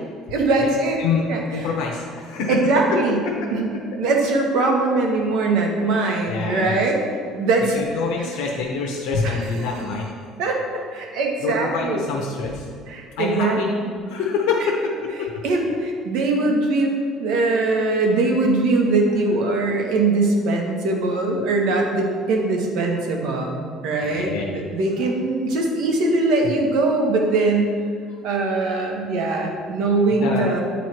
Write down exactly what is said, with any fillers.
If that's it. Yeah. Improvise. Exactly. That's your problem anymore, not mine, Yes. right? If That's you're going stress, then your stress will be not mine. Don't provide me exactly. some stress. I'm happy. Exactly. If they would feel uh, they would feel that you are indispensable or not the- indispensable, right? Yeah. They can just easily let you go, but then uh yeah, knowing The that